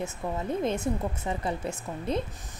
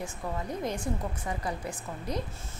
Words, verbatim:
వేసుకోవాలి. వేసి ఇంకొకసారి కలిపేసుకోండి.